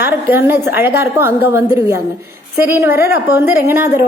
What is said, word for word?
யாருக்கு அழகா இருக்கோ அங்க வந்துருவியாங்க. சரின்னு வர்றாரு. அப்ப வந்து ரெங்கநாதர்